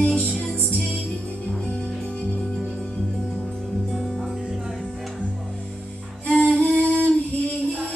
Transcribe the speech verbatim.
(no speech)